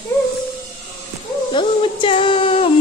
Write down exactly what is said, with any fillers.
Lu macam